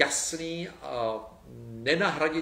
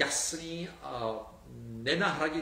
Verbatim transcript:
jasný, nenahradit